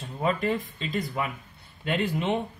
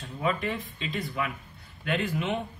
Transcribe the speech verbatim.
what if it is one? There is no